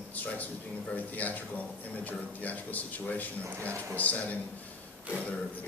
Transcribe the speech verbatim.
It strikes me as being a very theatrical image or a theatrical situation or a theatrical setting, whether